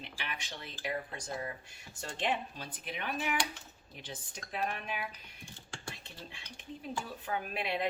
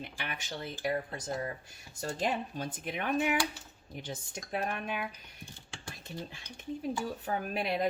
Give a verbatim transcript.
actually air preserve. So again, once you get it on there, you just stick that on there. I can, I can even do it for a minute. I